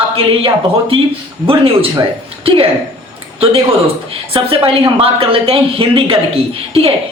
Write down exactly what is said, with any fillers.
आपके लिए यह बहुत ही गुड न्यूज है। ठीक है, तो देखो दोस्त, सबसे पहले हम बात कर लेते हैं हिंदी गद्य की। ठीक है,